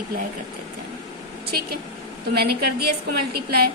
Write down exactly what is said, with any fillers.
Multiply करते थे, ठीक है। तो मैंने कर दिया इसको मल्टीप्लाई।